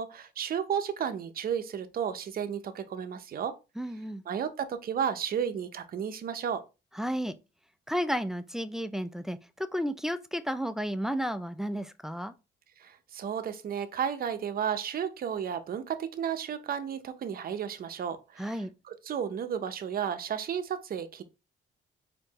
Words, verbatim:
集合時間に注意すると自然に溶け込めますよ。うんうん。迷った時は周囲に確認しましょう。はい。海外の地域イベントで特に気をつけた方がいいマナーは何ですか？そうですね。海外では宗教や文化的な習慣に特に配慮しましょう。はい。靴を脱ぐ場所や写真撮影き